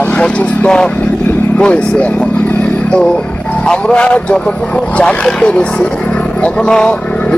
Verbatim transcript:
অসুস্থ হয়েছে এখন। তো আমরা যতটুকু জানতে পেরেছি এখনো